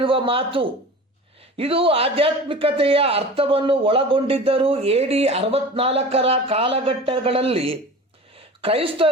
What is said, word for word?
ಮಾತು. ಇದು ಆಧ್ಯಾತ್ಮಿಕತೆಯ ಅರ್ಥವನ್ನು ಒಳಗೊಂಡಿದ್ದರೂ ಎ ಡಿ ಅರವತ್ನಾಲ್ಕರ ಕಾಲಘಟ್ಟಗಳಲ್ಲಿ ಕ್ರೈಸ್ತ